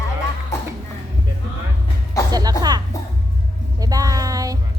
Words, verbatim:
เสร็จแล้วค่ะบ๊ายบาย